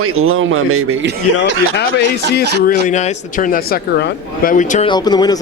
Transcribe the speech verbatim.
White Loma, maybe. You know, if you have an A C, it's really nice to turn that sucker on. But we turn, open the windows.